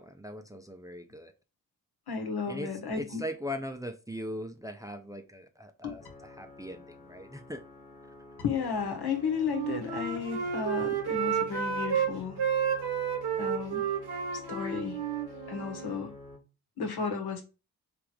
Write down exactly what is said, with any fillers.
one. That was also very good. I love and it's, it. It's I... like one of the few that have like a, a, a happy ending, right? Yeah, I really liked it. I thought it was a very beautiful um, story, and also the photo was